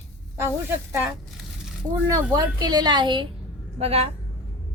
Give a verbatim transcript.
पाहू शकता पूर्ण वर्क केलेलं आहे बघा.